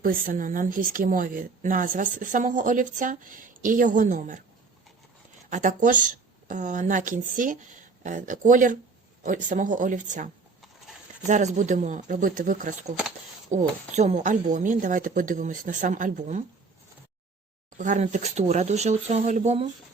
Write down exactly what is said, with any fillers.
Написано на англійській мові назва самого олівця і його номер. А також на кінці колір самого олівця. Зараз будемо робити викраску у цьому альбомі. Давайте подивимось на сам альбом. Гарна текстура дуже у цього альбому.